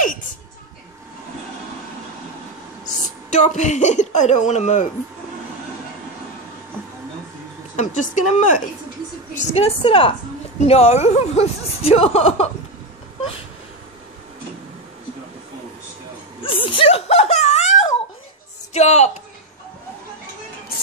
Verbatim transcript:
Wait! Stop it! I don't want to move. I'm just gonna move. I'm just gonna sit up. No! Stop! Stop! Stop!